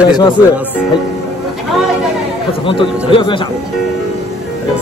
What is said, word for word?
お願いします。はい。本当にありがとうございました。